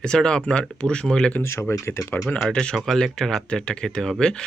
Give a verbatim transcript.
এছাড়া আপনার পুরুষ মহিলা কিন্তু সবাই খেতে পারবেন। আর এটা সকালে একটা রাত্রে একটা খেতে হবে।